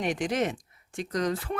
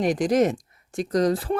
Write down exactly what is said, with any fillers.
애들은 지금 송아